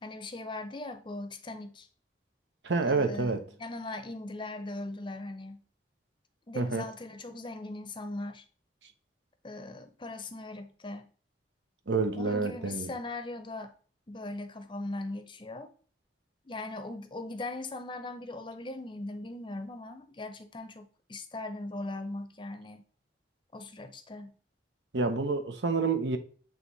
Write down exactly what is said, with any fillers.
Hani bir şey vardı ya, bu Titanic. Ha, evet Ee, evet. Yanına indiler de öldüler hani. Hı hı. Denizaltıyla çok zengin insanlar e, parasını verip de. Öldüler, Onun evet, gibi bir deniz. senaryoda böyle kafamdan geçiyor. Yani o, o giden insanlardan biri olabilir miydim bilmiyorum ama gerçekten çok isterdim rol almak yani o süreçte. Ya bunu sanırım